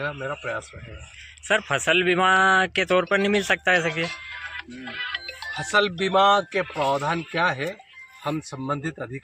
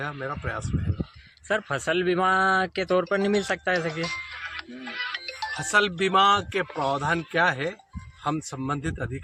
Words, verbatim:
मेरा प्रयास रहेगा। सर फसल बीमा के तौर पर नहीं मिल सकता है सके? फसल बीमा के प्रावधान क्या है, हम संबंधित अधिकारी